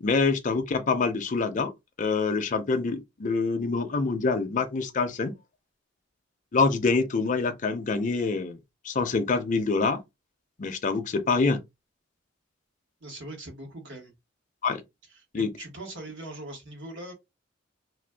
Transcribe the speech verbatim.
Mais je t'avoue qu'il y a pas mal de sous là-dedans. Euh, le champion, du, le numéro un mondial, Magnus Carlsen, lors du dernier tournoi, il a quand même gagné cent cinquante mille dollars. Mais je t'avoue que c'est pas rien. C'est vrai que c'est beaucoup quand même. Ouais. Les... Tu penses arriver un jour à ce niveau-là?